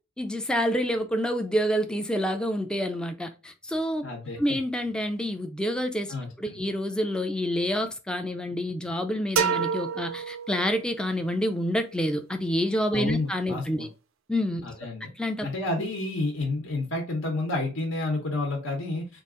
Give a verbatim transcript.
Is సాలరీలివ్వకుండా ఉద్యోగాలు తీసేలాగా ఉంటాయనమాట. So, అదే. ముఖ్యమేంటంటే అండి, ఈ ఉద్యోగాలు ఆ! చేసేటప్పుడు ఈ చెప్పండి. రోజుల్లో ఈ లే ఆఫ్స్ కానివ్వండి, ఈ జాబుల మీద మనకి ఒక క్లారిటీ కానివ్వండి ఉండట్లేదు. అది ఏ జాబ్ అయినా అవును. కానివ్వండి. వాస్తవం. హ్మ్. సో, అదే అండి. అంటే అట్లాంటప్పుడు అది ఇన్ ఇన్‌ఫాక్ట్ ఇంతకుముందు ఐటీనే అనుకునేవాళ్ళం కానీ,